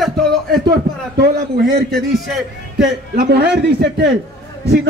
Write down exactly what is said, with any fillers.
Esto, esto es para toda la mujer que dice que, la mujer dice que si no